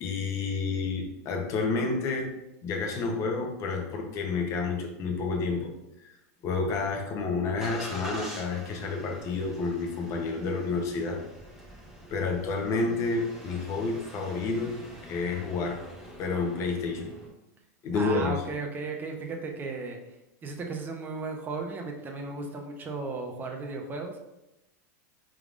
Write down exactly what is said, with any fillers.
Y actualmente ya casi no juego, pero es porque me queda mucho, muy poco tiempo. Juego cada vez como una vez a la semana, cada vez que sale partido con mis compañeros de la universidad. Pero actualmente mi hobby favorito es jugar, pero en PlayStation. ¿Y tú Ah, ok, juegas? ok, ok. Fíjate que yo siento que ese es un muy buen hobby. A mí también me gusta mucho jugar videojuegos.